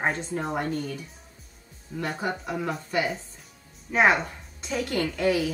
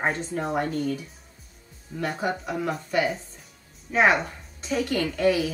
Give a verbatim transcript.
I just know I need makeup on my face. Now, taking a